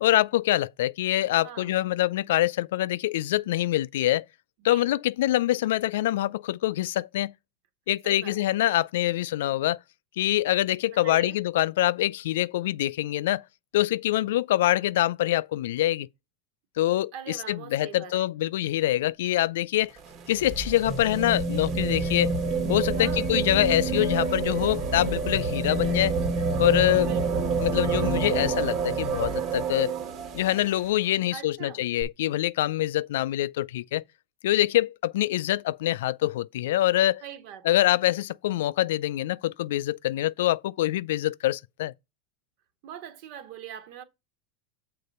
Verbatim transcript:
और आपको क्या लगता है कि ये आपको हाँ। जो है मतलब अपने कार्यस्थल पर अगर देखिए इज़्ज़त नहीं मिलती है, तो जी। मतलब कितने लंबे समय तक है ना वहाँ पे खुद को घिस सकते हैं? एक सही तरीके बात से है। है ना आपने ये भी सुना होगा कि अगर देखिए कबाड़ी बताइए? की दुकान पर आप एक हीरे को भी देखेंगे ना, तो उसकी कीमत बिल्कुल कबाड़ के दाम पर ही आपको मिल जाएगी। तो अरे वाह! इससे बहुत सही बेहतर बात तो है। बिल्कुल यही रहेगा कि आप देखिए किसी अच्छी जगह पर है ना नौकरी देखिए। हो सकता है कि कोई जगह ऐसी हो जहाँ पर जो हो आप बिल्कुल एक हीरा बन जाएँ और बिल्कुल। मतलब जो मुझे ऐसा लगता है कि बहुत हद तक जो है ना लोगों को ये नहीं सोचना अच्छा। चाहिए कि भले काम में इज़्ज़त ना मिले तो ठीक है। क्योंकि देखिए अपनी इज़्ज़त अपने हाथों होती है और सही बात है। अगर आप ऐसे सबको मौका दे देंगे ना खुद को बेइज़्ज़त करने का तो आपको कोई भी बेइज़्ज़त कर सकता है। बहुत अच्छी बात बोली आपने और